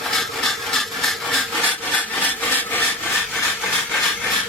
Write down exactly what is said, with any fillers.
(no speech)